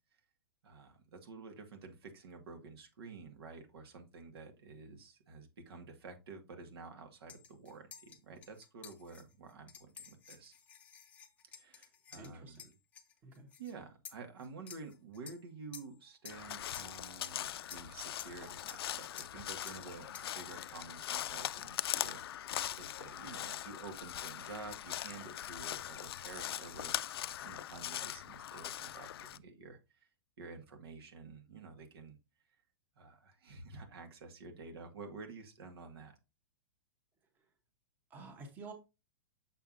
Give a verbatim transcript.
Um, that's a little bit different than fixing a broken screen, right? Or something that is has become defective but is now outside of the warranty, right? That's sort of where, where I'm pointing with this. Interesting. Um, okay. Yeah, I, I'm wondering, where do you stand on the security aspect? I think that's one of the bigger common complaints is that, you know, you open things up, you hand it to a repair service, and the time you license to it, you can get your your information, you know, they can uh, you know, access your data. Where, where do you stand on that? Uh, I feel